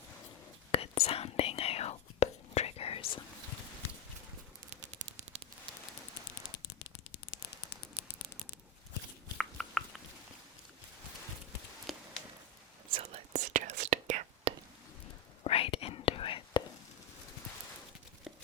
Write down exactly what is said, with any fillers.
good sounding, I hope, triggers. So let's just get right into it.